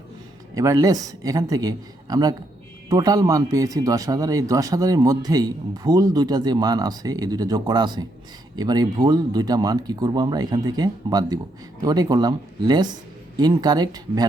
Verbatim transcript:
এবার লেস এখান থেকে আমরা টোটাল মান পেয়েছি দশ হাজার, এই দশ হাজারের মধ্যেই ভুল দুইটা যে মান আছে এই দুইটা যোগ করা আছে। এবার এই ভুল দুইটা মান কি করব আমরা এখান থেকে বাদ দিব। তো ওটাই করলাম, লেস ইনকারেক্ট ভ্যালু